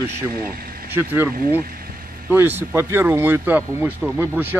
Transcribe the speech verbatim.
К четвергу. То есть по первому этапу мы что? Мы брусчатку